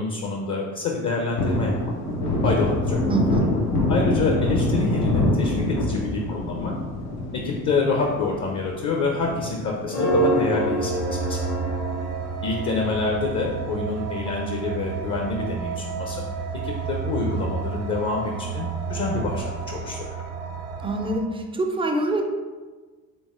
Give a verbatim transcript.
Sonunda kısa bir değerlendirme faydalı olacak. Hı hı. Ayrıca eleştiri yerine teşvik edici bir dil kullanmak, ekipte rahat bir ortam yaratıyor ve herkesin katkısını daha değerli hissetmesini sağlıyor. İlk denemelerde de oyunun eğlenceli ve güvenli bir deneyim sunması, ekipte bu uygulamaların devamı için güzel bir başlangıç oluşturuyor. Anladım. Çok faydalı ve